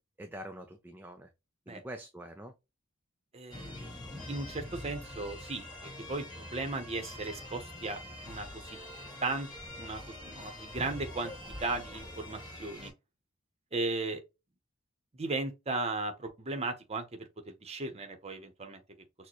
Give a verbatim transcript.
E dare una tua opinione. Quindi Eh. questo è, no? Ehm, in un certo senso sì, perché poi il problema di essere esposti a una così tan una co una così grande quantità di informazioni, ehm, diventa problematico anche per poter discernere poi eventualmente che cos'è